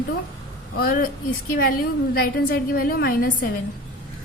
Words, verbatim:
To और इसकी value right hand side की वैल्यू माइनस सेवन।